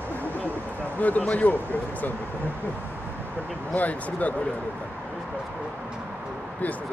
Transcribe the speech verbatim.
Ну, это маевка, Александр. Май всегда гуляли так. Песню